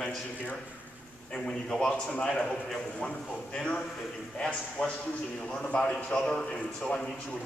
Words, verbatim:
mention here. And when you go out tonight, I hope you have a wonderful dinner, that you ask questions and you learn about each other. And until I meet you again.